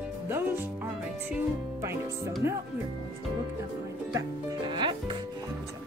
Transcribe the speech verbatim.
those are my two binders. So now we're going to look at my backpack. So